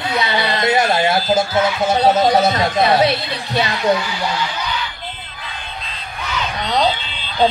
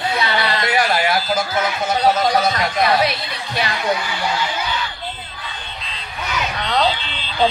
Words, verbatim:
啊！你要来啊！咔啦咔啦咔啦咔啦咔啦咔啦！对，一定听过去啊。好，我们。